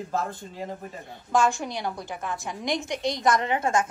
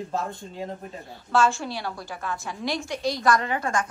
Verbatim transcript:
বারোশো নিরানব্বই টাকা বারোশো নিরানব্বই টাকা। আচ্ছা নেক্সট এই গারারাটা দেখা